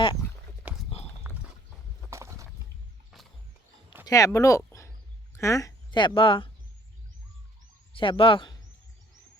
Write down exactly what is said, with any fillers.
แฉบบ่ลูกฮะแฉบบ่แฉบบ่